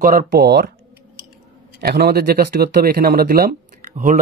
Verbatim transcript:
করার পর এখন আমাদের যে কাজটি করতে হবে, এখানে আমরা দিলাম হোল্ডার